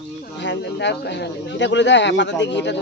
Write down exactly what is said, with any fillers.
হ্যাঁ, এটা করে দাও, হ্যাঁ, পাতা দিয়ে ঘিটা